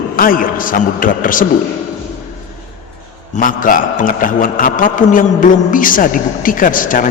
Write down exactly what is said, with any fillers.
air samudra tersebut. Maka pengetahuan apapun yang belum bisa dibuktikan secara